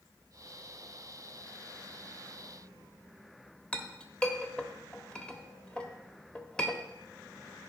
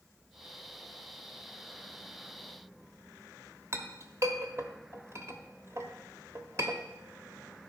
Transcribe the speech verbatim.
(no speech)